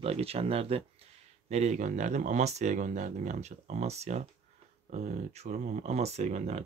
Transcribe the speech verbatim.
Daha geçenlerde nereye gönderdim? Amasya'ya gönderdim yanlış. Amasya, e, Çorum, Amasya'ya gönderdim.